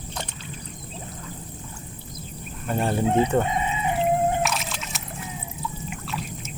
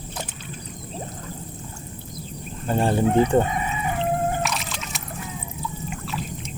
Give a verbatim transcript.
Malalim dito.